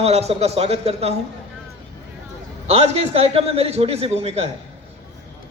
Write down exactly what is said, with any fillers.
और आप सबका स्वागत करता हूं। आज के इस कार्यक्रम में मेरी छोटी सी भूमिका है।